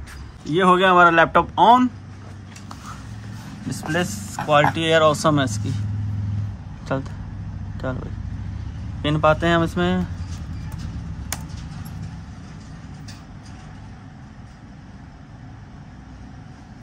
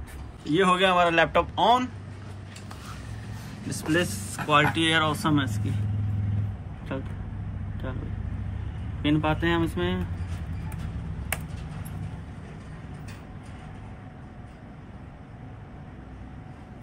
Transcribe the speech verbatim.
ये हो गया हमारा लैपटॉप ऑन। डिस्प्ले क्वालिटी यार ऑसम है इसकी। चलते चल भाई पिन पाते हैं हम इसमें।